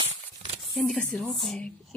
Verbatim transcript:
Yang dikasih robek.